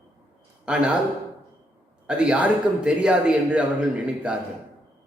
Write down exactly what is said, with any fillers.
ஆனால் அது யாருக்கும் தெரியாது என்று அவர்கள் நினைத்தார்கள்.